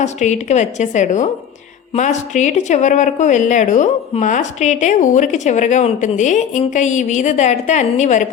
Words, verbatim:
మా స్ట్రీట్కి వచ్చేసాడు. మా స్ట్రీట్ చివరి వరకు వెళ్ళాడు. మా స్ట్రీటే ఊరికి చివరిగా ఉంటుంది. ఇంకా ఈ వీధి దాటితే అన్ని వరి